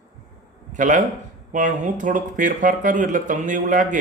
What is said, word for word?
ખ્યાલ આવ્યો? પણ હું થોડોક ફેરફાર કરું એટલે તમને એવું લાગે